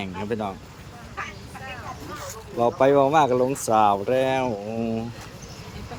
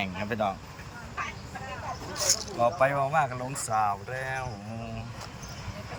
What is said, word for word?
งครับพี่น้องบอกไปบอกมากก็ลงสาวแล้ว